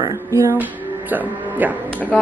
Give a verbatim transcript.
you know? So yeah, I got